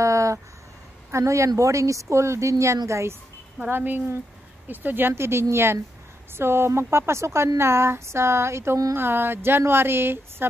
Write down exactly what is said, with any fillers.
Uh, ano yan, boarding school din yan guys. Maraming estudyante din yan. So magpapasokan na sa itong uh, January sa